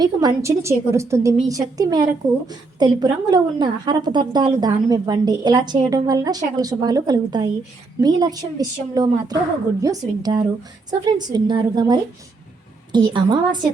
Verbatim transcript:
మీకు మంచిని చేకూరుస్తుంది. మీ శక్తి మేరకు తెలుపు రంగులో ఉన్న ఆహార పదార్థాలు దానం ఇవ్వండి. ఇలా చేయడం వల్ల సకల శుభాలు కలుగుతాయి. మీ లక్ష్యం విషయంలో మాత్రం ఒక గుడ్ న్యూస్ వింటారు. సో ఫ్రెండ్స్, విన్నారుగా మరి ఈ అమావాస్య